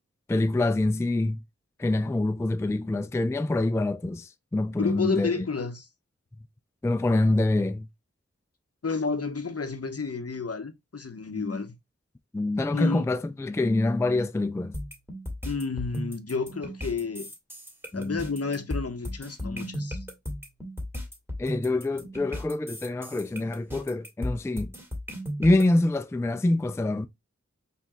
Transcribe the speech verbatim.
películas y en sí, que venían como grupos de películas, que vendían por ahí baratos. No ponían Grupos un de D V D, películas. no ponían un D V D. Pero no, yo me compré siempre el C D individual. Pues el individual. O sea, nunca compraste el que vinieran varias películas. Mm, yo creo que tal vez alguna vez, pero no muchas, no muchas. Eh, yo, yo, yo recuerdo que yo tenía una colección de Harry Potter en un C D. Y venían solo las primeras cinco hasta la